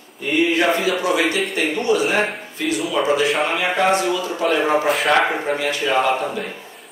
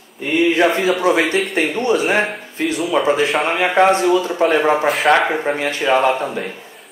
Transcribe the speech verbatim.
E já fiz, aproveitei que tem duas, né? Fiz uma para deixar na minha casa e outra para levar para a chácara para me atirar lá também.